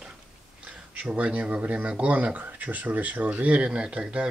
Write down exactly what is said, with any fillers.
чтобы они во время гонок чувствовали себя уверенно и так далее.